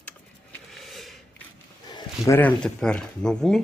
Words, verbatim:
Беремо тепер нову